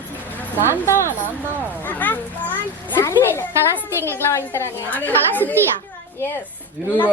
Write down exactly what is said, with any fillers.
நான் தான் நான் தான் சித்தி கலாசித்தி எங்களுக்குலாம் வாங்கி தராங்க. கலாசித்தியா? எஸ்.